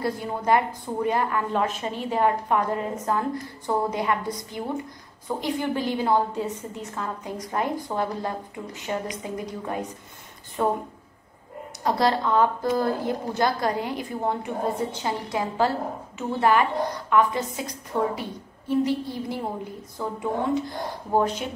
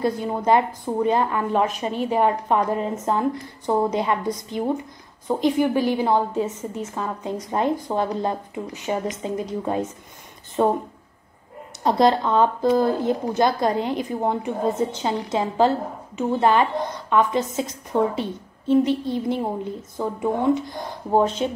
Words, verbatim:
because you know that Surya and Lord Shani, they are father and son, so they have dispute. So if you believe in all this, these kind of things, right? So I would love to share this thing with you guys. So अगर आप ये पूजा करें, if you want to visit Shani temple, do that after six thirty in the evening only. So don't worship